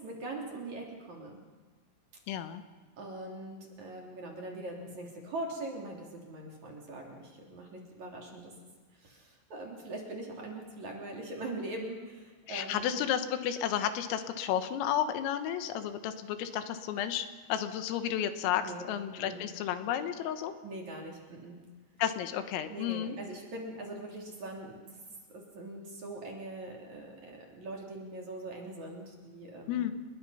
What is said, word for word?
mit gar nichts um die Ecke komme. Ja. Und ähm, genau, bin dann wieder ins nächste Coaching und meinte so, meine Freunde sagen, ich mache nichts Überraschendes. Ähm, vielleicht bin ich auch einfach zu langweilig in meinem Leben. Ähm, Hattest du das wirklich, also hat dich das getroffen auch innerlich? Also, dass du wirklich dachtest, so Mensch, also so wie du jetzt sagst, nee, ähm, vielleicht bin ich zu langweilig oder so? Nee, gar nicht. Mhm. Das nicht, okay. Nee, mhm. Also ich bin, also wirklich, das waren das sind so enge äh, Leute, die mit mir so, so eng sind, die ähm, mhm.